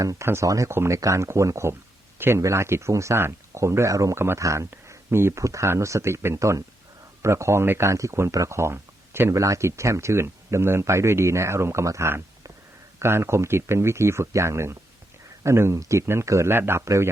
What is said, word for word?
ท่านสอนให้ข่มในการควรข่มเช่นเวลาจิตฟุ้งซ่านข่มด้วยอารมณ์กรรมฐานมีพุทธานุสติเป็นต้นประคองในการที่ควรประคองเช่นเวลาจิตแช่มชื่นดำเนินไปด้วยดีในอารมณ์กรรมฐานการข่มจิตเป็นวิธีฝึกอย่างหนึ่งอันหนึ่งจิตนั้นเกิดและดับเร็ว